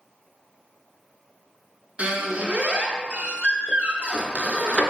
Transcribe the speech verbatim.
Mm-hmm.